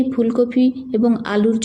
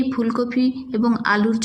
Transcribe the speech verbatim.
ফুলকপি এবং আলুর